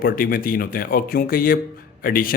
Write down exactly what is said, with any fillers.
property में तीन होते हैं, और क्योंकि ये एडिशन